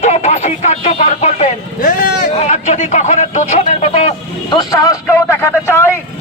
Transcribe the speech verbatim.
ফাঁসি কার্যকর করবেন। আর যদি কখনো দূষণের মতো দুঃসাহস কেউ দেখাতে চায়